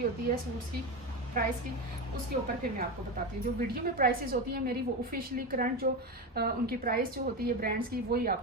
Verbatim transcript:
होती है सूट्स की प्राइस की, उसके ऊपर फिर मैं आपको बताती हूँ। जो वीडियो में प्राइसेस होती हैं मेरी वो ऑफिशियली करंट जो आ, उनकी प्राइस जो होती है ब्रांड्स की वही आप